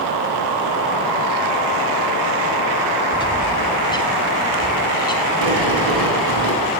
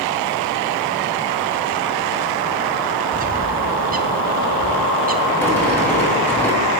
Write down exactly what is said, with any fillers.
(no speech)